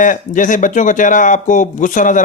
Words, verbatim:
जैसे बच्चों का चेहरा आपको गुस्सा नजर